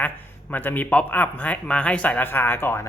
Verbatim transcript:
มันจะมีป๊อปอัพให้มาให้ใส่ราคาก่อน